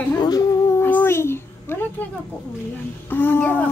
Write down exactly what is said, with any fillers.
Uy. Wala talaga ko uyan.